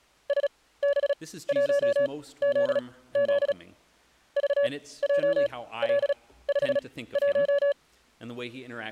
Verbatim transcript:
This is Jesus that is most warm and welcoming. And it's generally how I tend to think of him and the way he interacts